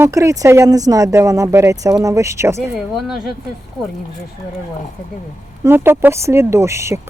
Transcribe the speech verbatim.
Мокриця, я не знаю, де вона береться, вона весь час. Диви, воно ж це з корнів вже ж виривається, диви. Ну то після дощика.